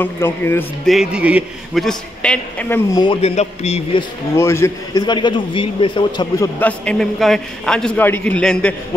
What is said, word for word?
दे दी गई है which is ten M am more than the previous version. इस गाड़ी का जो व्हील बेस है वो छब्बीस सौ दस एम एम का है एंड जिस गाड़ी की लेंथ है